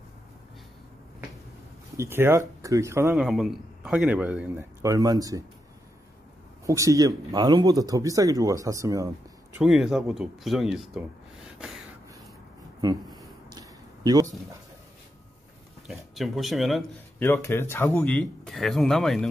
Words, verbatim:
이 계약 그 현황을 한번 확인해 봐야 되겠네. 얼마인지. 혹시 이게 만 원보다 더 비싸게 주고 샀으면 종이회사하고도 부정이 있었던 음. 이거습니다. 네, 지금 보시면은 이렇게 자국이 계속 남아 있는